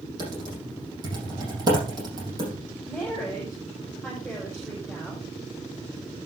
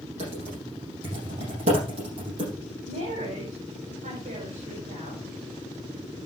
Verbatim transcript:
Marriage? I fairly shrieked out.